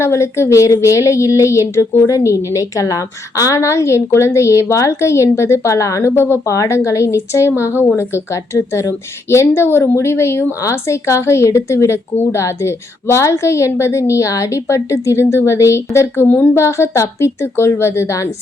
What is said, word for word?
அவளுக்கு வேறு வேலை இல்லை என்று கூட நீ நினைக்கலாம். ஆனால் என் குழந்தையே, வாழ்க்கை என்பது பல அனுபவ பாடங்களை நிச்சயமாக உனக்கு கற்றுத்தரும். எந்த ஒரு முடிவையும் ஆசைக்காக எடுத்துவிடக் கூடாது. வாழ்க்கை என்பது நீ அடிபட்டு திருந்துவதை அதற்கு முன்பாக தப்பித்து கொள்வதுதான்.